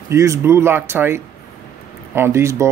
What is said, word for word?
Use blue Loctite on these bolts.